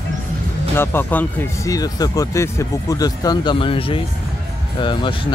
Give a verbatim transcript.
Là par contre ici de ce côté c'est beaucoup de stands à manger, euh, machine